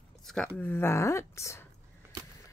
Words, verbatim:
It's got that.